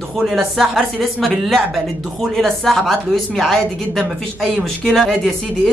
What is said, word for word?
دخول الى السحب، ارسل اسمك باللعبه للدخول الى السحب، هبعت له اسمي عادي جدا مفيش اي مشكله. ادي يا سيدي